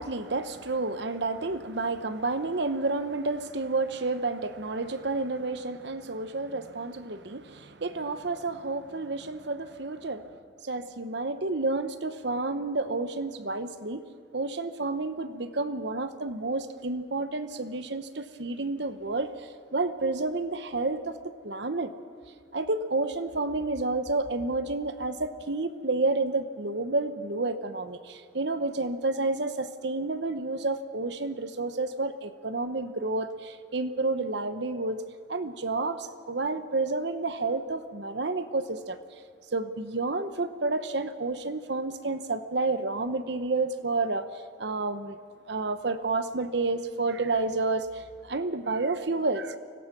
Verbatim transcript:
Exactly, that's true. And I think by combining environmental stewardship and technological innovation and social responsibility, it offers a hopeful vision for the future. So, as humanity learns to farm the oceans wisely, ocean farming could become one of the most important solutions to feeding the world while preserving the health of the planet. I think ocean farming is also emerging as a key player in the global blue economy, you know, which emphasizes sustainable use of ocean resources for economic growth, improved livelihoods, and jobs while preserving the health of marine ecosystem. So beyond food production, ocean farms can supply raw materials for uh, um, uh, for cosmetics, fertilizers, and biofuels.